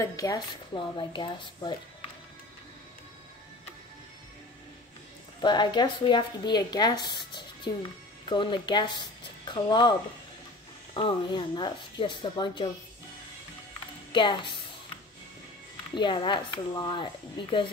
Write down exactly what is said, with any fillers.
A gas club, I guess, but but I guess we have to be a guest to go in the guest club. Oh man, that's just a bunch of guests. Yeah, that's a lot because